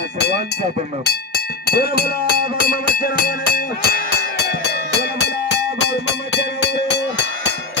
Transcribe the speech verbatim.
सर्वांचा प्रणव. बोला बोला बाळूमामाच्या नावाने, बोला बोला बाळूमामाच्या नावाने.